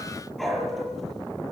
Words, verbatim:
(no speech)